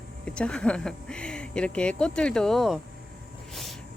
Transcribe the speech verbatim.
그쵸? 이렇게 꽃들도